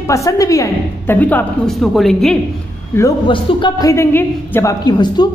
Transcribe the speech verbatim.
पसंद भी आए तभी तो आपकी वस्तु को लेंगे। लोग वस्तु कब खरीदेंगे? जब आपकी वस्तु